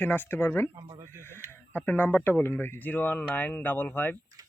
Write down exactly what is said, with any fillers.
আসতে পারবেন। আপনি নাম্বারটা বলুন ভাই। Zero one nine double five